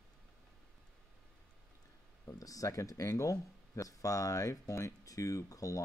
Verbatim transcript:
Of the second angle, that's five point two kilometers.